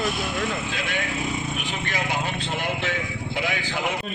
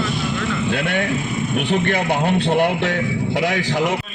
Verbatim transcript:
যেনে দুচকীয়া বাহন চলাওঁতে সদায় চালক